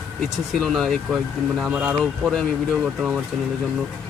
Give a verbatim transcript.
ইচ্ছে ছিল না এই কয়েকদিন, মানে আমার আরও পরে আমি ভিডিও করতাম আমার চ্যানেলের জন্য।